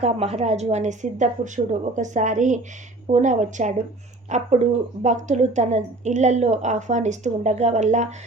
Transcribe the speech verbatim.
మహారాజు అనే సిద్ధ పురుషుడు ఒకసారి పూనా వచ్చాడు. అప్పుడు భక్తులు తన ఇళ్లల్లో ఆహ్వానిస్తూ ఉండగా వల్ల